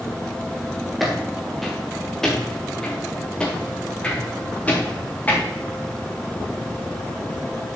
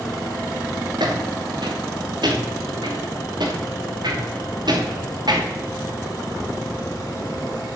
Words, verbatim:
(no speech)